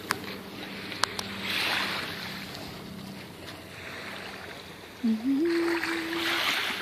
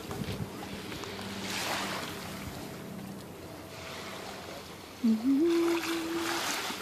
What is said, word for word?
Mm-hmm.